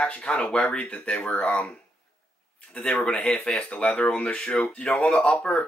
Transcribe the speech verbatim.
Actually kind of worried that they were um that they were going to half-ass the leather on this shoe. You know, on the upper